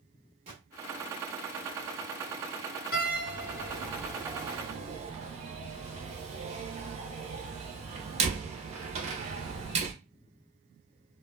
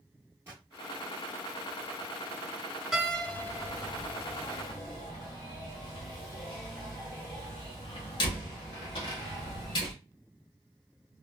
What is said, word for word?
(no speech)